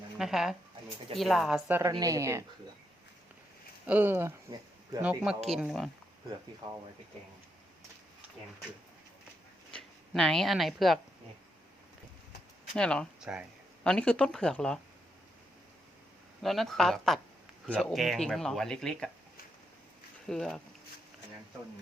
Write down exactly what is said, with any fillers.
นะคะอีหลาสะระแหน่เออนกมากินก่อนเผือกที่เขาเอาไว้ไปแกงแกงเผือกไหนอันไหนเผือกนี่เหรอใช่อันนี้คือต้นเผือกเหรอแล้วนั่นป้าตัดเผือกแกงแบบหัวเล็กๆอ่ะเผือก